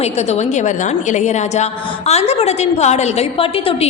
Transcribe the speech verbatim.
வைக்க துவங்கியவர் தான் இளையராஜா. அந்த படத்தின் பாடல்கள் பட்டி தொட்டி